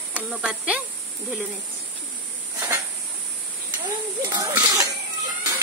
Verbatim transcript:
অন্য পাত্রে ঢেলে নিচ্ছি।